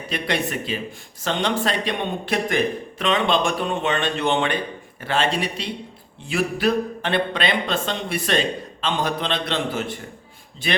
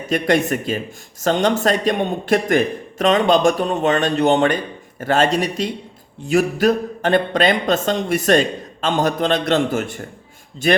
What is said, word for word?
કહી શકીએ. સંગમ સાહિત્યમાં મુખ્યત્વે ત્રણ બાબતોનું વર્ણન જોવા મળે: રાજનીતિ, યુદ્ધ અને પ્રેમ પ્રસંગ વિષયક આ મહત્ત્વના ગ્રંથો છે. જે